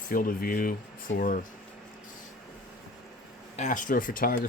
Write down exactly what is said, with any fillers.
field of view for astrophotography.